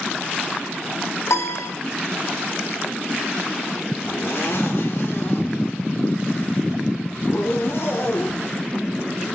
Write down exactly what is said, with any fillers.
(no speech)